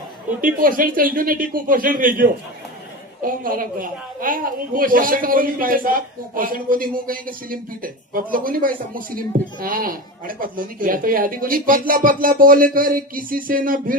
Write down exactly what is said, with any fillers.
कुपोषण चल गयो ने कुपोषण रही गयो कुपोषण कोनी भाई साहब कुपोषण कोनी मुंह कहेंगे स्लिम फिट है पतला कोनी भाई साहब मुंह स्लिम फिट हाँ अरे पतला नहीं क्या तो याद ही कोनी पतला पतला बोले कर किसी से ना